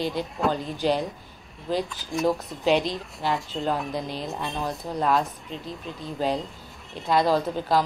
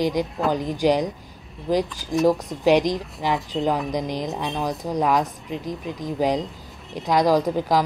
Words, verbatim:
poly gel, which looks very natural on the nail and also lasts pretty pretty well. It has also become